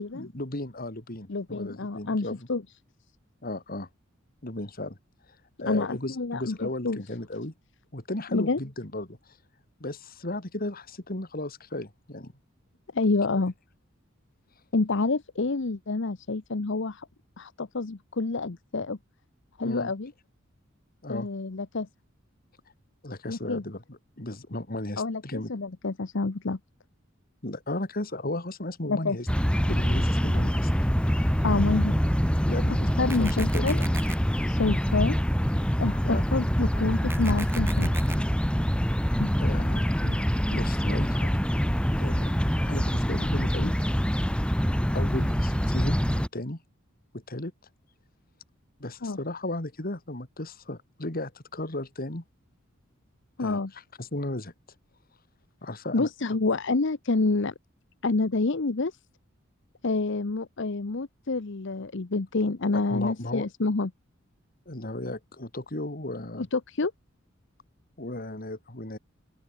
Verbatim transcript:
تقريبا. لوبين اه لوبين لوبين اه انا ما شفتوش. اه اه لوبين فعلا. آه الجزء الجزء الاول كان جامد قوي، والتاني حلو بجد؟ جدا برضو، بس بعد كده حسيت ان خلاص كفايه يعني. ايوه اه انت عارف ايه اللي انا شايفه ان هو احتفظ بكل اجزائه حلو قوي؟ آه لا كاسا لا كاسا دي بز ماني هيست. او لا كاسا ولا لا كاسا عشان بتلخبط. لا اه لا كاسا هو اصلا اسمه ماني هيست. اه ماني اكتر مسلسل شايفاه احتفظ بكل معاكم. اول سيزون التاني والتالت، بس الصراحه بعد كده لما القصه رجعت تتكرر تاني اه حسيت ان انا زهقت. عارفه بص أنا... هو انا كان انا ضايقني بس آه مو... آه موت البنتين انا ناسيه اسمهم، اللي هي طوكيو و... وطوكيو ونايروبي